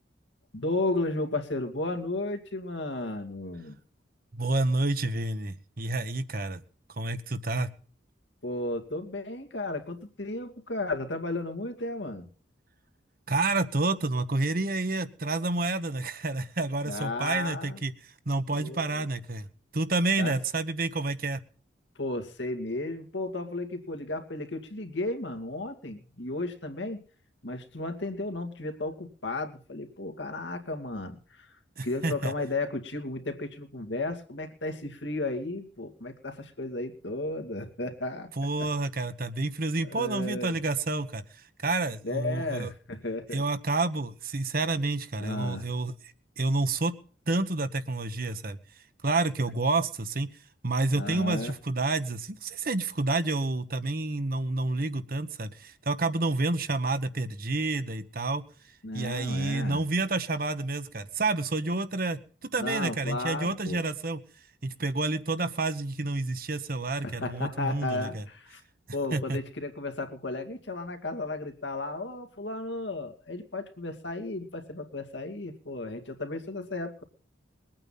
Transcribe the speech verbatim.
Douglas, meu parceiro, boa noite, mano. Boa noite, Vini. E aí, cara? Como é que tu tá? Pô, tô bem, cara. Quanto tempo, cara? Tá trabalhando muito, é, mano? Cara, tô, tô numa correria aí, atrás da moeda, né, cara? Agora eu sou pai, né? Tem Ah, que. Não pode parar, pô, né, cara? Tu também, né? Tu tá. sabe bem como é que é. Pô, sei mesmo. Pô, eu tava falando que, pô, ligar pra ele aqui. Eu te liguei, mano, ontem e hoje também, mas tu não atendeu, não. Tu devia estar ocupado. Falei, pô, caraca, mano. Queria trocar uma ideia contigo. Muito tempo que a gente não conversa. Como é que tá esse frio aí, pô? Como é que tá essas coisas aí todas? Porra, cara, tá bem friozinho. Pô, não vi tua ligação, cara. Cara, o, eu, eu É. acabo, sinceramente, cara, eu não, Ah. eu, eu não sou tanto da tecnologia, sabe? Claro que eu gosto, assim, mas eu tenho umas Ah, dificuldades, assim, não sei se é dificuldade, eu também não, não ligo tanto, sabe? Então eu acabo não vendo chamada perdida e tal. E não, aí não é. vi a tua chamada mesmo, cara. Sabe, eu sou de outra. Tu também, né, Não, cara? A gente é de claro, outra pô. geração. A gente pegou ali toda a fase de que não existia celular, que era um outro mundo, né, cara? Pô, quando a gente queria conversar com o colega, a gente ia lá na casa lá gritar lá, ô, fulano, a gente pode conversar aí? Pode ser pra conversar aí? Pô, a gente, eu também sou dessa época.